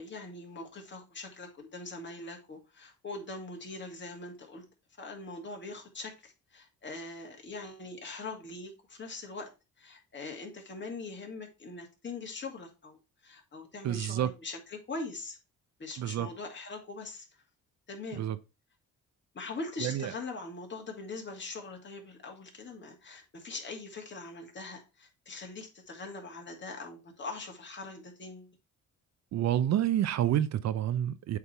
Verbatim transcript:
يعني موقفك وشكلك قدام زمايلك و- وقدام مديرك زي ما انت قلت، فالموضوع بياخد شكل آه، يعني إحراج ليك، وفي نفس الوقت آه، انت كمان يهمك انك تنجز شغلك او او تعمل شغلك بالضبط، بشكل كويس، مش مش بالضبط، موضوع إحراج وبس. تمام. بالضبط. ما حاولتش يعني تتغلب على الموضوع ده بالنسبة للشغل طيب الأول كده، ما ما فيش أي فكرة عملتها تخلّيك تتغلب على ده أو ما تقعش في الحرج ده تاني؟ والله حاولت طبعًا،